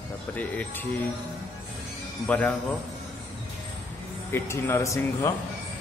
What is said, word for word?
तापरे एठी बराह एठी नरसिंह